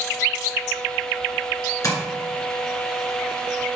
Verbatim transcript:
(no speech)